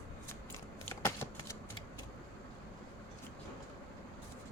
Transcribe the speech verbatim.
(no speech)